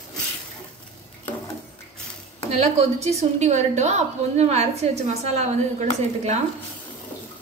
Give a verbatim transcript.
நல்லா கொதிச்சு சுண்டி வரட்டும். அப்போ வந்து நம்ம அரைச்சி வச்ச மசாலா வந்து இது கூட சேர்த்துக்கலாம்.